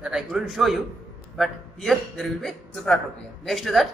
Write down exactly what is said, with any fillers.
that I couldn't show you, but here there will be supratrochlear. Next to that,